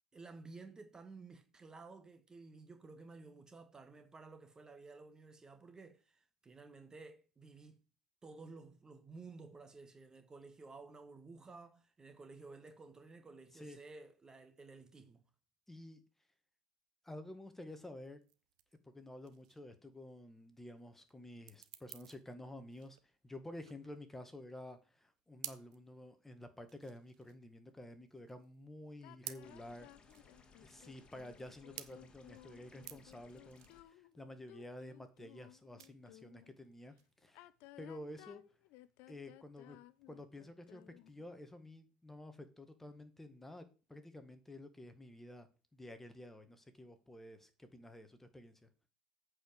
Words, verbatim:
el ambiente tan mezclado que, que viví, yo creo que me ayudó mucho a adaptarme para lo que fue la vida de la universidad, porque finalmente viví todos los, los mundos, por así decir. En el colegio A, una burbuja; en el colegio B, el descontrol; y en el colegio Sí, C, la- el, el elitismo. y algo que me gustaría saber, es porque no hablo mucho de esto con, digamos, con mis personas cercanas o amigos. Yo, por ejemplo, en mi caso era un alumno en la parte académica, rendimiento académico, era muy irregular. Sí, para ya siendo totalmente honesto, era irresponsable con la mayoría de materias o asignaciones que tenía. Pero eso, eh, cuando, me- cuando pienso en retrospectiva, eso a mí no me afectó totalmente en nada, prácticamente es lo que es mi vida diaria el día de hoy. No sé qué vos podés, qué opinas de eso, tu experiencia.